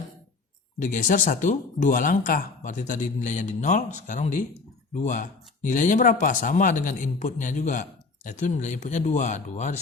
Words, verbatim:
digeser satu dua langkah, berarti tadi nilainya di nol, sekarang di dua. Nilainya berapa? Sama dengan inputnya juga, yaitu nilai inputnya dua, dua